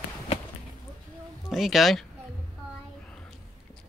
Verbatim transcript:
There you go.